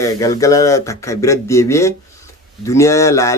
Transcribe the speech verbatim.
galgala takka birad deebi'ee duniyaa